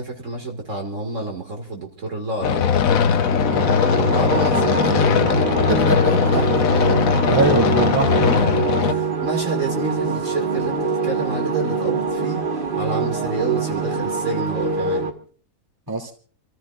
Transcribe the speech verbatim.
فاكر المشهد بتاع ان هم لما خطفوا الدكتور اللي مشهد يا زميلي اللي في الشركه اللي انت بتتكلم عليه ده اللي اتقبض فيه على عم سرياوسي ودخل السجن هو كمان. حصل